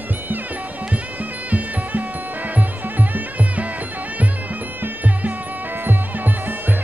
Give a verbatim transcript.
(no speech)